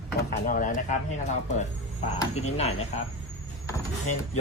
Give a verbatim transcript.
พอขันออกแล้วนะครับให้เราเปิดฝาขึ้นนิดหน่อยนะครับให้